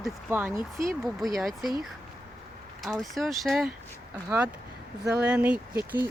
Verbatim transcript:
В паніці, бо бояться їх. А ось вже гад зелений, який